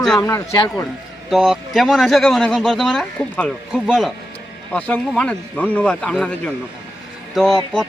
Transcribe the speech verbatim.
আপনারা শেয়ার করুন। তো কেমন আছো, কেমন এখন বর্তমানে? খুব ভালো, খুব ভালো। অসংখ্য মানে ধন্যবাদ আপনাদের জন্য। তো